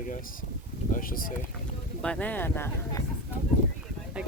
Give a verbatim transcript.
I guess I should say. Banana.